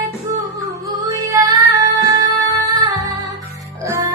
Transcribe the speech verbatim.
Ku